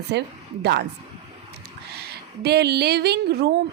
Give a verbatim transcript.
dance. Their living room